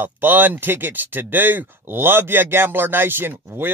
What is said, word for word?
Fun tickets to do. Love ya, Gambler Nation. We'll